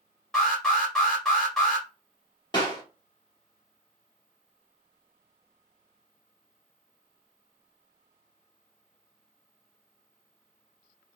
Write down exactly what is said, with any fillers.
(no speech)